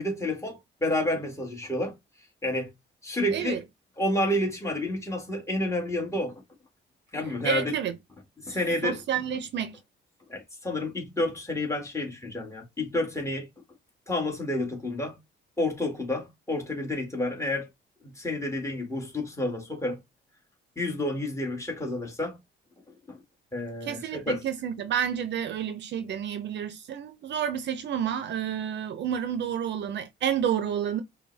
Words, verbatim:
de telefon, beraber mesajlaşıyorlar. Yani sürekli evet. onlarla iletişim halinde. Benim için aslında en önemli yanı da o. Yani evet evet. Seneye de, sosyalleşmek. Yani sanırım ilk dört seneyi ben şey düşüneceğim ya. İlk dört seneyi tamamlasın devlet okulunda, ortaokulda, orta birden itibaren eğer seni de dediğin gibi bursluluk sınavına sokarım. yüzde on, yüzde yirmi bir şey kazanırsa. Ee, kesinlikle, şey kesinlikle. Bence de öyle bir şey deneyebilirsin. Zor bir seçim ama e, umarım doğru olanı, en doğru olanı